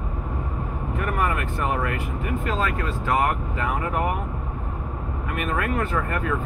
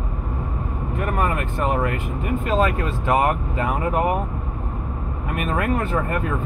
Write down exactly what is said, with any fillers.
Good amount of acceleration. Didn't feel like it was dogged down at all. I mean, the Wranglers are heavier